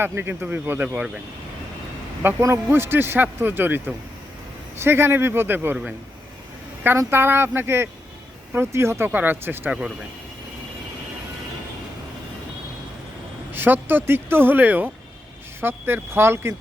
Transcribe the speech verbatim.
আপনি কিন্তু বিপদে পড়বেন, বা কোনো গোষ্ঠীর স্বার্থ জড়িত সেখানে বিপদে পড়বেন, কারণ তারা আপনাকে প্রতিহত করার চেষ্টা করবে। সত্য তিক্ত হলেও সত্যের ফল কিন্তু